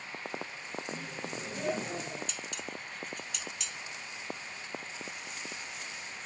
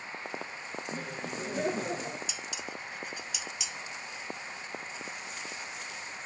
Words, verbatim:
(no speech)